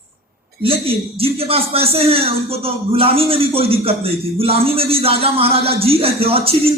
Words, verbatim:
लेकिन जिनके पास पैसे हैं उनको तो गुलामी में भी कोई दिक्कत नहीं थी, गुलामी में भी राजा महाराजा जी रहे थे और अच्छी